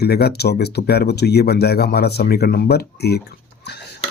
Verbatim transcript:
मिलेगा चौबीस। तो प्यारे बच्चों ये बन जाएगा हमारा समीकरण नंबर एक।